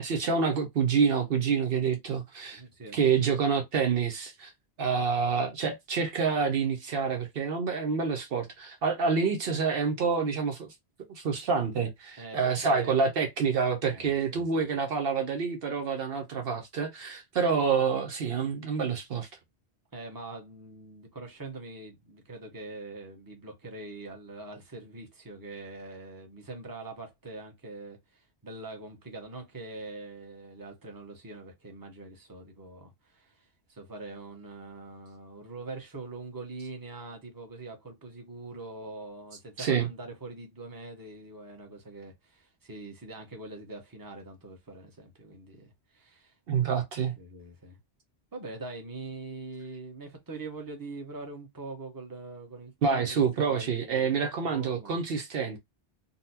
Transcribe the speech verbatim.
Sì, c'ho una cu cugina o cugino che hai detto Eh sì. che giocano a tennis. Uh, cioè, cerca di iniziare perché è un, be- è un bello sport. A- all'inizio se- è un po', diciamo, fr- fr- frustrante, Eh, eh, sai, con perché... la tecnica, eh, perché tu vuoi che la palla vada lì, però va da un'altra parte. Però sì, è un, è un bello sport. eh, ma mh, conoscendomi, credo che vi bloccherei al, al servizio, che mi sembra la parte anche bella complicata. Non che le altre non lo siano, perché immagino che so, tipo, so fare un, eh, un rovescio lungolinea, tipo così a colpo sicuro, senza far Sì. andare fuori di due metri. Tipo, è una cosa che si, si deve- anche quella si deve affinare, tanto per fare un esempio. Quindi, Infatti. sì, sì, sì. Va bene, dai, mi, mi hai fatto venire voglia di provare un poco col- con il Vai, su, tennis, provaci. magari E mi raccomando, provo. consistente.